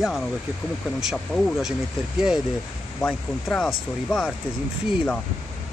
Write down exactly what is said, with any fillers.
perché comunque non c'ha paura, ci mette il piede, va in contrasto, riparte, si infila.